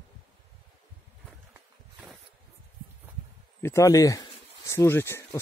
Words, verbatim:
Віталій служить